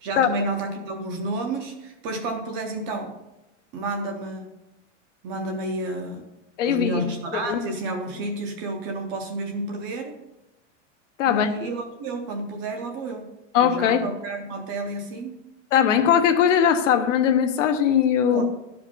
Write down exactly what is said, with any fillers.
Já tomei Tá. nota aqui de alguns nomes. Depois, quando puderes, então, manda-me manda-me aí eh, Aí os o melhores vídeo. restaurantes, e assim, alguns sítios que eu, que eu não posso mesmo perder. Está bem. E, e lá vou eu, quando puder, lá vou eu. Eu Ok. já vou procurar um hotel e assim. Está bem. Qualquer coisa já sabe. Manda mensagem e eu.